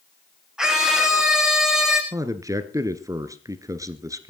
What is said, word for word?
Well, it objected at first because of the